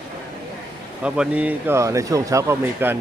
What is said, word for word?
ครับวันนี้ก็ในช่วงเช้าก็มีการ